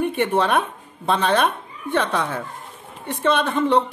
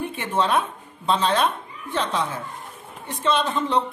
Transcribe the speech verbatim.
के द्वारा बनाया जाता है। इसके बाद हम लोग